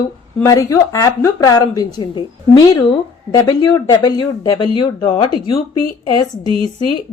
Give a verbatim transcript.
మరియు యాప్ ను ప్రారంభించింది. మీరు డబ్ల్యూ డబ్ల్యూ డబ్ల్యూ డాట్ యూపీఎస్డిసి